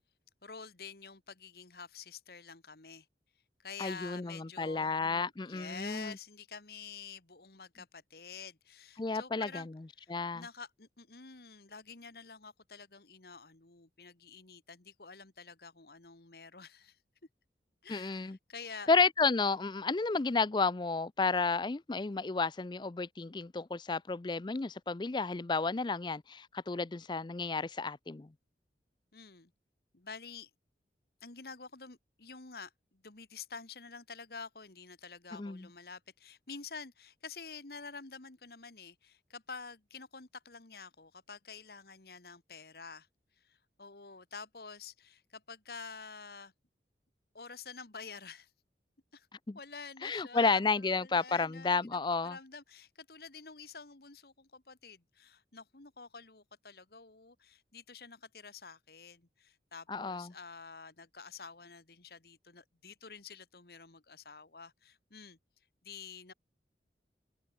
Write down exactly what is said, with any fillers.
role din yung pagiging half sister lang kami. Kaya Ayun naman medyo pala, mm. yes, hindi kami buong magkapatid. Kaya So, pala parang gano'n siya. naka mm, lagi niya na lang ako talagang inaano, pinag-iinitan. Di ko alam talaga kung anong meron. Mm. Kaya Pero ito 'no, mm, ano naman ginagawa mo para ayun mai maiwasan mo yung overthinking tungkol sa problema niyo sa pamilya? Halimbawa na lang 'yan, katulad dun sa nangyayari sa ate mo. hmm, bale ang ginagawa ko dum yung nga, dumidistansya na lang talaga ako, hindi na talaga ako Mm. lumalapit. Minsan kasi nararamdaman ko naman, eh, kapag kino-contact lang niya ako kapag kailangan niya ng pera. Oo, tapos kapagka oras na ng bayaran, wala na Wala siya, na, hindi na wala na, nagpaparamdam, hindi oo. nagpaparamdam. Katulad din nung isang bunso kong kapatid, naku nakakaloka talaga, oh. Dito siya nakatira sa'kin, tapos, Oo. ah, nagkaasawa na din siya dito na dito rin sila tumirang mag-asawa. Hmm, 'di na